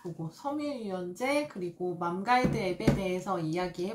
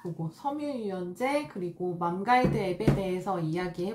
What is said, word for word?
보고 섬유유연제 그리고 맘가이드 앱에 대해서 이야기해